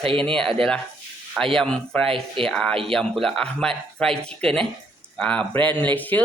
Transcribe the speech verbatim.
saya ni adalah ayam fried, eh ayam pula, Ahmad Fried Chicken eh. Uh, brand Malaysia,